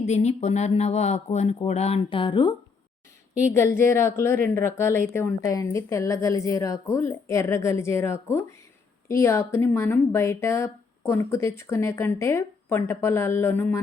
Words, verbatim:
దీన్ని పునర్నవ ఆకు అని కూడా అంటారు. ఈ గలిజేరాకులో రెండు రకాలు అయితే ఉంటాయండి, తెల్ల గలిజేరాకు, ఎర్ర గలిజేరాకు. ఈ ఆకుని మనం బయట కొనుక్కు తెచ్చుకునే కంటే పంట పొలాల్లోనూ మనం